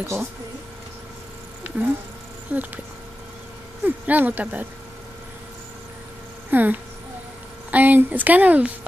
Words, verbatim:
Cool. Mm-hmm. It looks pretty cool. Hmm, it doesn't look that bad. Huh. I mean, it's kind of